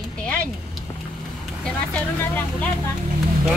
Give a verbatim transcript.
veinte años. Se va a hacer una triangular, ¿va?